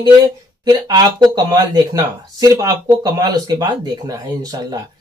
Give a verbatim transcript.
फिर आपको कमाल देखना, सिर्फ आपको कमाल उसके बाद देखना है इंशाल्लाह।